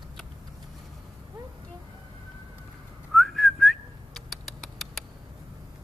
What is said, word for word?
(no speech)